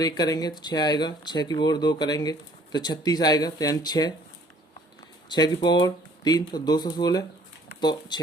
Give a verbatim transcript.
एक करेंगे तो छः आएगा, छः की पावर दो करेंगे तो छत्तीस आएगा, तो यानी छः, छः की पावर तीन तो दो सौ सोलह, तो छः